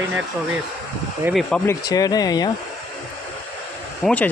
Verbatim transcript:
એકસો વીસ. એવી પબ્લિક છે ને અહીંયા. શું છે